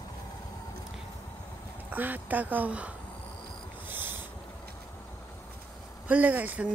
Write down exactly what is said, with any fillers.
아, 따가워. 벌레가 있었네.